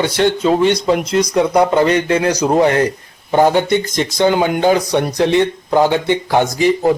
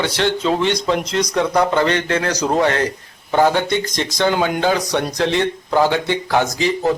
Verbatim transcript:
वर्ष चोवीस पंचवीस करता प्रवेश देणे सुरू आहे। प्रागतिक शिक्षण मंडळ संचलित प्रागतिक खाजगी